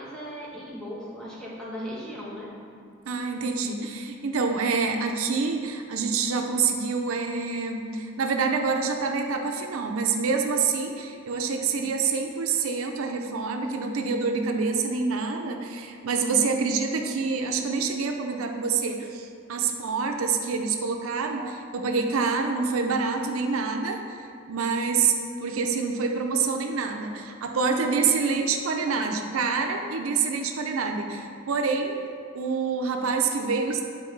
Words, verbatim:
Mas é em Bolton, acho que é por causa da região, né? Ah, entendi. Então, é, aqui a gente já conseguiu. É, na verdade, agora já está na etapa final, mas mesmo assim, eu achei que seria cem por cento a reforma, que não teria dor de cabeça nem nada. Mas você acredita que. Acho que eu nem cheguei a comentar com você. As portas que eles colocaram, eu paguei caro, não foi barato nem nada, mas porque assim não foi promoção nem nada. A porta é de excelente qualidade, cara e de excelente qualidade. Porém, o rapaz que veio